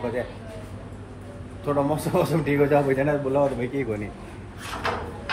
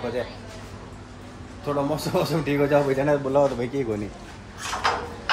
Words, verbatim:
थोड़ा मौसम मौसम ठीक हो जाओ भाई जाना बोला तो भाई की को नहीं